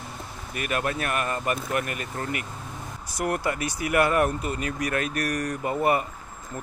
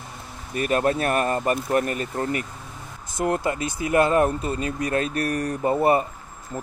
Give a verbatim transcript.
Dia dah banyak bantuan elektronik. So tak ada istilah lah untuk newbie rider bawa